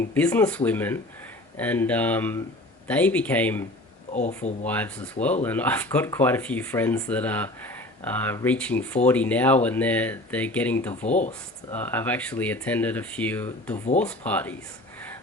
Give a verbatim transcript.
business women, and um, they became awful wives as well. And I've got quite a few friends that are uh, reaching forty now, and they're they're getting divorced. Uh, I've actually attended a few divorce parties